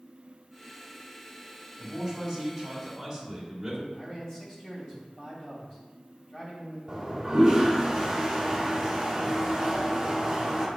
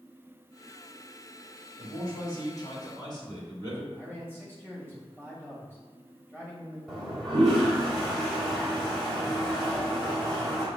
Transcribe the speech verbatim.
And which ones are you trying to isolate? The river? I ran six journeys with five dogs. Driving in the...